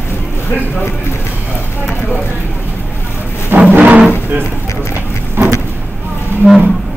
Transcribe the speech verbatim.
This